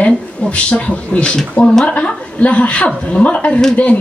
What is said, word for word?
وبالشرح وكل شيء. والمرأة لها حظ، المرأة الردانية